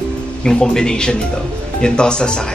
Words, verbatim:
yung combination nito. Yung tosa sa